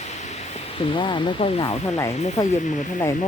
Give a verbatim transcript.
ถึงว่าไม่ค่อยเหงาเท่าไหร่ไม่ค่อยเย็นมือเท่าไหร่